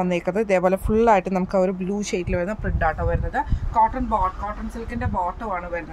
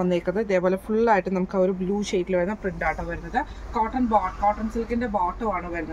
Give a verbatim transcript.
വന്നേക്കുന്നത് ഇതേപോലെ ഫുള്ളായിട്ട് നമുക്ക് ഒരു ബ്ലൂ ഷെയ്ഡിൽ വരുന്ന പ്രിൻ്റ് ആട്ടോ വരുന്നത്. കോട്ടൺ ബോ കോട്ടൺ സിൽക്കിൻ്റെ ബോട്ടമാണ് വരുന്നത്.